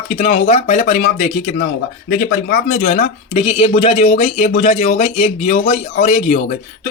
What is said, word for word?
कितना होगा, पहले परिमाप देखिए कितना होगा। देखिए परिमाप में जो है ना, देखिए एक भुजा ये हो गई, एक भुजा ये हो गई, एक ये हो गई और एक ये हो गई। तो